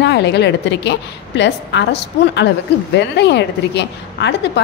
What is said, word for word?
இலைகள் எடுத்திருக்கேன், ப்ளஸ் அரை ஸ்பூன் அளவுக்கு வெந்தயம் எடுத்திருக்கேன். அடுத்து